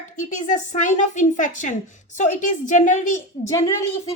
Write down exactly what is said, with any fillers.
it is a sign of infection. So it is generally, generally if we